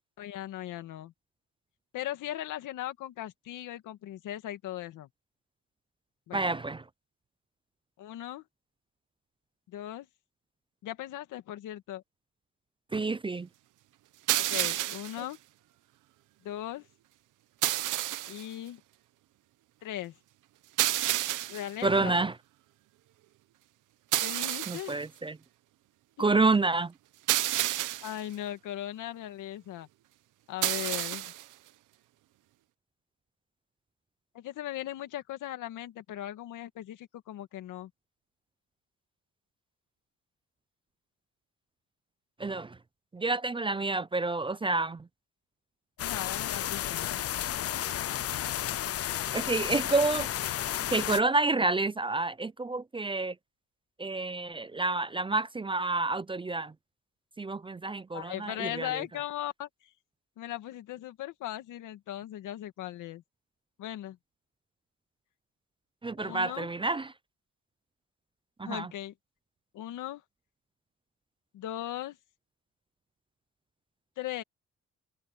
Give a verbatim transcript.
No, ya no, ya no. Pero sí es relacionado con castillo y con princesa y todo eso. Vaya, Vaya pues. uno, dos. Ya pensaste, por cierto. Sí, sí. Ok, uno, dos y tres. Realeza. Corona. ¿Qué dijiste? No puede ser. Corona. Ay, no, corona, realeza. A ver. Es que se me vienen muchas cosas a la mente, pero algo muy específico como que no. Bueno, yo ya tengo la mía, pero, o sea, Ajá, dame una pista. ok, es como que corona y realeza, ¿va? Es como que eh, la, la máxima autoridad, si vos pensás en Ay, corona pero y esa es realeza. como... Me la pusiste súper fácil, entonces ya sé cuál es. Bueno, Pero para uno, terminar, ajá. ok. Uno, dos, tres.